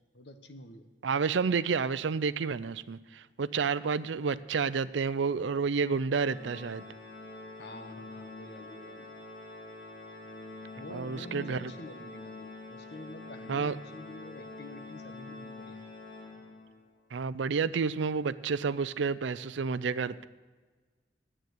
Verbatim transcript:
बहुत अच्छी मूवी है। आवेशम देखी, आवेशम देखी मैंने। उसमें वो चार पांच जो बच्चे आ जाते हैं वो, और वो ये गुंडा रहता है शायद, हाँ हाँ वही वाली वही वाली। वो और उसके मूवी घर। अच्छी लगी थी काफी, उसकी मतलब कहानी भी हाँ अच्छी थी और एक्टिंग वेटिंग सभी की बहुत बढ़िया है। हाँ बढ़िया थी। उसमें वो बच्चे सब उसके पैसों से मजे करते।